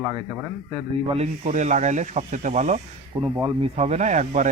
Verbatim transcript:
লাগাইতে পারেন। তো রিবলিং করে লাগাইলে সবচেয়ে ভালো, কোনো বল মিস হবে না, একবারে